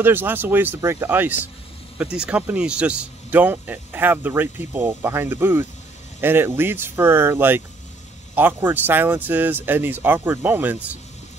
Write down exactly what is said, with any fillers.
There's lots of ways to break the ice, but these companies just don't have the right people behind the booth, and it leads for like awkward silences and these awkward moments